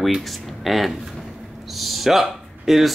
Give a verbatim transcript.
week's end. So, it is